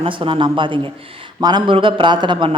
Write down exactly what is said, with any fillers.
சொன்னால் நம்பாதீங்க. மனமுருக பிரார்த்தனை பண்ண